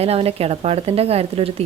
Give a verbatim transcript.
അതിൽ അവൻ്റെ കിടപ്പാടത്തിൻ്റെ കാര്യത്തിലൊരു